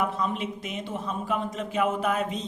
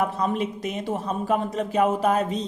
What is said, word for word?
आप हम लिखते हैं तो हम का मतलब क्या होता है वी,